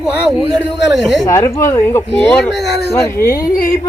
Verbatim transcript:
ఊగడి దూకాలి కానీ సరిపోదు ఇంకా